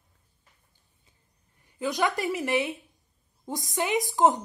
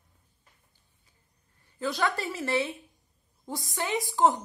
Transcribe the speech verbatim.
Eu já terminei os seis cordones